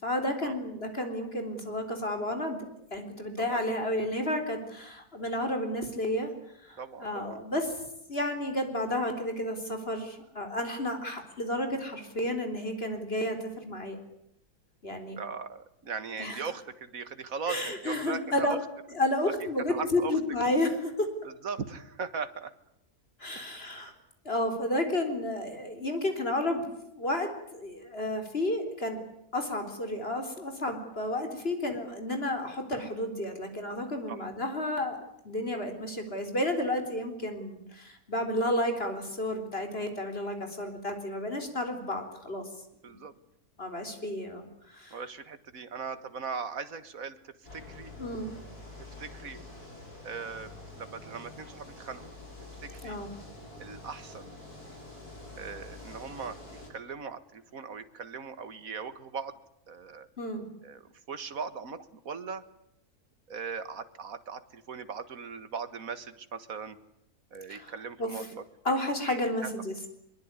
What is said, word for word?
آه، ده كان ده كان يمكن صداقة صعبة، وأنا د يعني كنت متضايقة عليها أوي، لإن هي فعلًا كانت من أقرب الناس ليّا. طبعًا، طبعًا. آه، بس يعني جات بعدها كده، كده السفر. أ إحنا ح لدرجة حرفيًا إن هي كانت جاية تسافر معايا، يعني آه، يعني دي أختِك دي خ دي خلاص أنتِ واخداها أنا كأختِك، أنا أختي أكيد كانت وجات عارفة سافرت أختِك، معايا. بالضبط. آه، فده كان يمكن كان أقرب وقت آآ فيه كان أصعب sorry أص أصعب وقت فيه كان إن أنا أحُط الحدود ديّة، لكن أعتقد من صح. بعدها الدنيا بقت ماشية كويس. بقينا دلوقتي يمكن باعمل لها like على الصور بتاعتها، هي بتعمل لي like على الصور بتاعتي، ما بقيناش نعرف بعض خلاص، بالضبط. ما بقاش في ما بقاش في الحتّة دي. أنا طَب أنا عايز أسألِك سؤال، تفتكري إمم، تفتكري آآ لمّا لمّا اتنين صحاب يتخانقوا، تفتكري آه. الأحسن آآ إن هُم يتكلّموا على التليفون أو يتكلّموا أو يواجهوا بعض آآ إمم. آآ في وِش بعض عامةً والّا آآ على الت على الت على التليفون يبعتوا لبعض message مثلًا، آآ يتكلّموا في أوف! الموضوع، تفتكري أوحش حاجة إيه الأهم؟ الmessages.